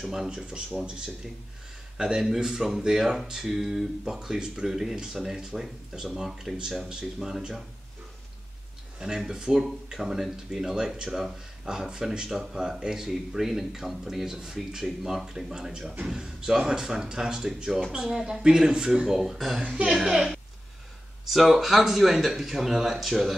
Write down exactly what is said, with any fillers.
manager for Swansea City. I then moved from there to Buckley's Brewery in Llanelli as a marketing services manager. And then before coming into being a lecturer, I had finished up at S A Brain and Company as a free trade marketing manager. So I've had fantastic jobs. Oh, yeah, being in football. Yeah. So how did you end up becoming a lecturer then?